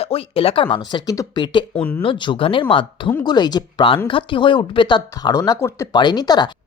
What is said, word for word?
ওই এলাকার মানুষের কিন্তু পেটে অন্ন যোগানের মাধ্যমগুলোই যে প্রাণঘাতী হয়ে উঠবে তার ধারণা করতে পারেনি তারা।